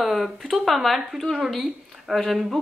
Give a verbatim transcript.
euh, plutôt pas mal, plutôt joli. Euh, J'aime beaucoup